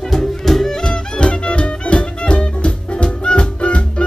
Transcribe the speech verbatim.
(no speech)